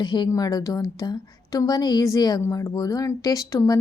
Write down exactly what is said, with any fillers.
ಹೇಗೆ ಮಾಡೋದು ಅಂತ ತುಂಬಾ ಈಸಿಯಾಗಿ ಮಾಡ್ಬೋದು ಆ್ಯಂಡ್ ಟೇಸ್ಟ್ ತುಂಬಾ